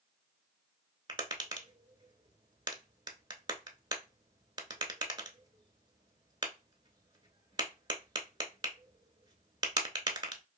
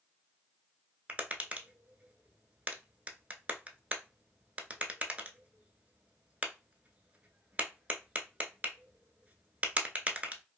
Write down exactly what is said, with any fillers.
(no speech)